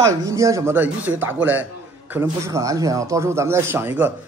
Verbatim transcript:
大雨阴天什么的，雨水打过来可能不是很安全啊。到时候咱们再想一个